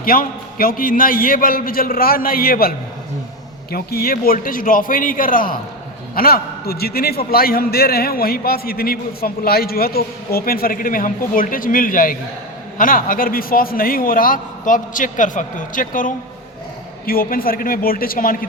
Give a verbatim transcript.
क्यों? क्योंकि ना ये बल्ब जल रहा ना ये बल्ब, क्योंकि ये वोल्टेज ड्रॉप ही नहीं कर रहा है ना। तो जितनी सप्लाई हम दे रहे हैं वहीं पास इतनी सप्लाई जो है तो ओपन सर्किट में हमको वोल्टेज मिल जाएगी, है ना। अगर विश्वास नहीं हो रहा तो आप चेक कर सकते हो, चेक करो कि ओपन सर्किट में वोल्टेज का मान